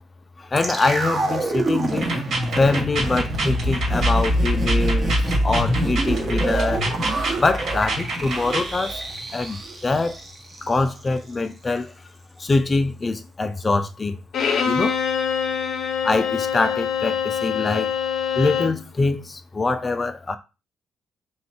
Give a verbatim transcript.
And I have been sitting with family but thinking about the meals or eating dinner, but planning tomorrow tasks, and that constant mental switching is exhausting. You know, I started practicing like little things, whatever